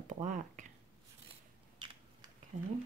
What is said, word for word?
black. Okay.